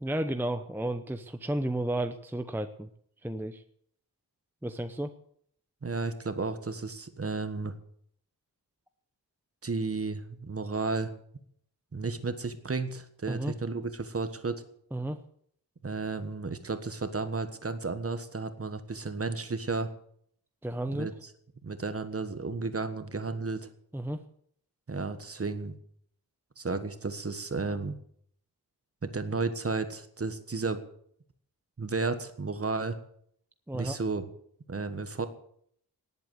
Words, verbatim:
Ja, genau. Und das tut schon die Moral zurückhalten, finde ich. Was denkst du? Ja, ich glaube auch, dass es ähm, die Moral nicht mit sich bringt, der Mhm, technologische Fortschritt. mhm, Ähm, ich glaube, das war damals ganz anders. Da hat man noch ein bisschen menschlicher gehandelt. mit miteinander umgegangen und gehandelt. Mhm. Ja, deswegen sage ich, dass es ähm, mit der Neuzeit, dass dieser Wert, Moral nicht Aha. so ähm, im Vordergrund